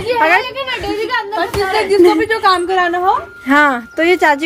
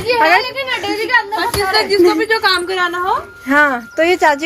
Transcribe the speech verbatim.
अगर जिसको भी जो काम कराना हो, हाँ, तो ये चाची